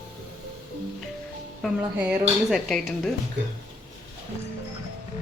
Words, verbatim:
അപ്പം നമ്മളെ hair oil സെറ്റായിട്ടുണ്ട്.